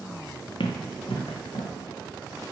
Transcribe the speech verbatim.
(no speech)